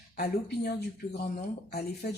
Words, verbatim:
à l'opinion du plus grand nombre, à l'effet